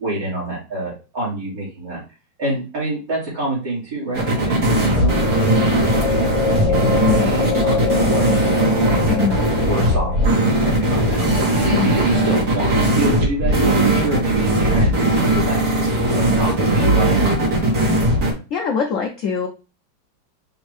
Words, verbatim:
weighed in on that, uh, on you making that. And I mean, that's a common thing too, right? Worse off. Still want to be able to do that, maybe. Yeah, I would like to.